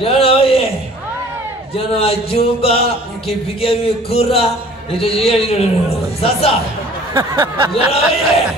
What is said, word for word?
Vijana oye! Vijana wa Juba mkipigia kura nitajia. Sasa vijana oye!